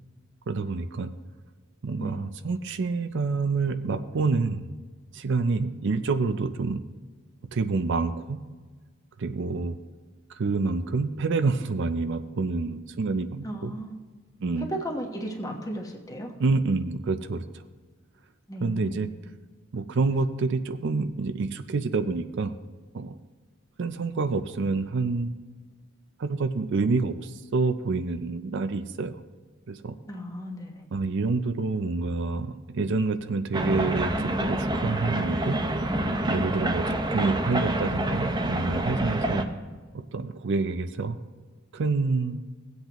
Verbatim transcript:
그러다 보니까 뭔가 성취감을 맛보는 시간이 일적으로도 좀 어떻게 보면 많고, 그리고 그만큼 패배감도 많이 맛보는 순간이 많고. 아. 음. 패배감은 일이 좀 안 풀렸을 때요? 음음. 그렇죠, 그렇죠. 네. 그런데 이제 뭐 그런 것들이 쪼금 이제 익숙해지다 보니까 어 큰 성과가 없으면 한 하루가 좀 의미가 없어 보이는 날이 있어요. 그래서 아 네네. 아 이 정도로 뭔가 예전 같으면 되게 사람들이 축하해 주고, 예를 들어 뭐 작품을 팔렸다든가 아니면 회사에서 어떤 고객에게서 큰